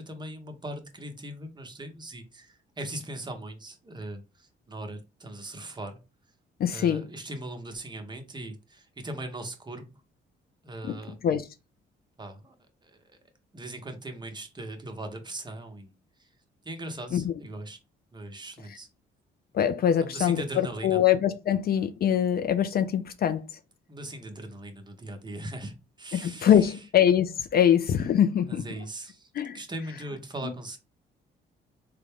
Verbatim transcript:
também uma parte criativa que nós temos e é preciso pensar muito uh, na hora que estamos a surfar. Sim. Uh, estimula-me assim a mente e, e também o nosso corpo. Uh, pois. Pá, de vez em quando tem momentos de, de elevada pressão e, e é engraçado, uhum. eu gosto. gosto pois a questão assim do corpo é bastante, é bastante importante. Um assim de adrenalina no dia a dia. Pois, é isso, é isso. Mas é isso. Gostei muito de falar consigo.